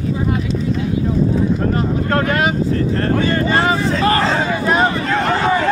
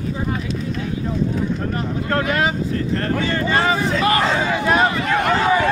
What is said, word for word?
Let's go, Dan. Oh, yeah, Dan. Oh, yeah, Dan.